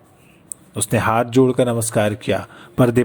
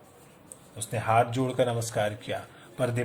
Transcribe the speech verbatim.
उसने हाथ जोड़कर नमस्कार किया। पर्दे